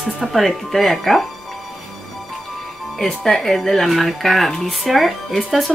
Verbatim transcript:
Esta paletita de acá, esta es de la marca Bizarre. Estas son